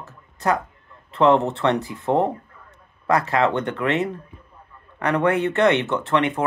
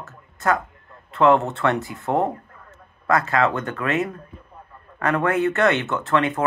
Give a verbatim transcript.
tap twelve or twenty-four, back out with the green, and away you go. You've got twenty-four